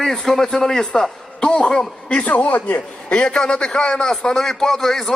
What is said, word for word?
українського націоналіста духом і сьогодні, і яка надихає нас на нові подвиги.